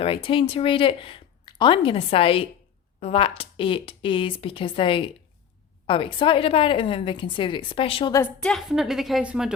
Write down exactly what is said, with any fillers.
they're eighteen to read it. I'm going to say that it is because they are excited about it and then they consider it special. That's definitely the case for my